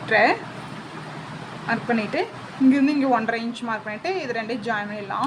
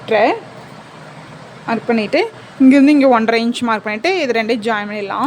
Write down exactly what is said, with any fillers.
Mark பண்ணிவிட்டு இங்கேருந்து இங்கே ஒன்றரை இன்ச் மார்க் பண்ணிவிட்டு இது ரெண்டு ஜாயின் பண்ணிடலாம்.